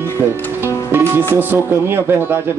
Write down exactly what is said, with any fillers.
Ele disse: eu sou o caminho, a verdade e a